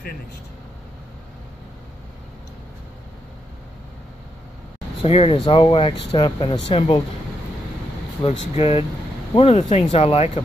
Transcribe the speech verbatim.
finished. So here it is, all waxed up and assembled. Looks good. One of the things I like about